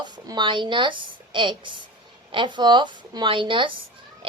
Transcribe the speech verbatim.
minus x, f of minus